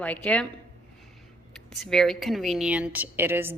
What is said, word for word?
Like it. It's very convenient. It is